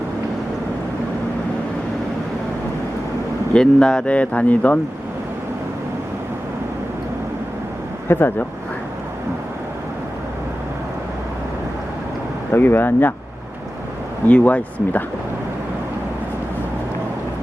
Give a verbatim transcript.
옛날에 다니던 회사죠. 여기 왜 왔냐? 이유가 있습니다.